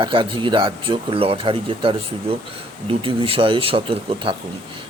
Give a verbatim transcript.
একাধিক রাজ্য লটারি জেতার সুযোগ, দুটি বিষয়ে সতর্ক থাকুন।